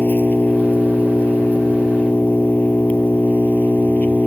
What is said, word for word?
(no speech)